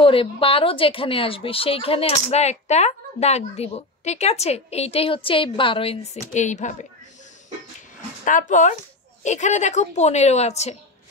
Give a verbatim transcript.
করে বারো যেখানে আসবে সেইখানে আমরা একটা দাগ দিব, ঠিক আছে? এইটাই হচ্ছে এই বারো ইঞ্চি এইভাবে। তারপর এখানে দেখো পনেরো আছে,